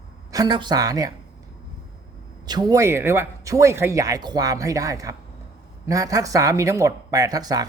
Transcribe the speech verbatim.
ท่านรักษาเนี่ยช่วยเรียกว่าช่วยขยายความให้ได้ครับนะทักษะมีทั้งหมดแปดทักษะ